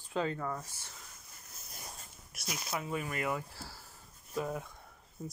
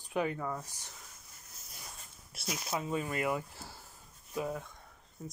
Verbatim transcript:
It's very nice. Just need tangling really. There.